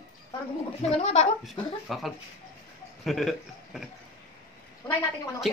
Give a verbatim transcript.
Parang gumugupit naman nga ba? Oh. Kakal. Unahin natin yung ano.